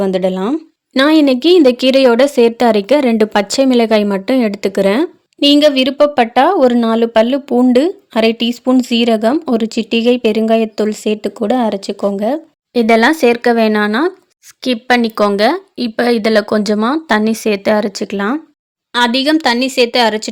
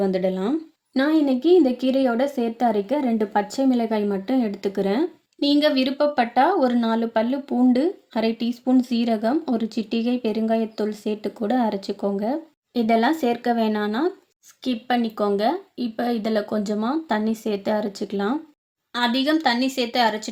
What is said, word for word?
வந்துடலாம். நான் இன்னைக்கு இந்த கீரையோட சேர்த்து அரைக்க ரெண்டு பச்சை மிளகாய் மட்டும் எடுத்துக்கிறேன். நீங்கள் விருப்பப்பட்டால் ஒரு நாலு பல்லு பூண்டு, அரை டீஸ்பூன் சீரகம், ஒரு சிட்டிகை பெருங்காயத்தூள் சேர்த்து கூட அரைச்சிக்கோங்க. இதெல்லாம் சேர்க்க வேணான்னா ஸ்கிப் பண்ணிக்கோங்க. இப்போ இதில் கொஞ்சமாக தண்ணி சேர்த்து அரைச்சிக்கலாம். அதிகம் தண்ணி சேர்த்து அரைச்சி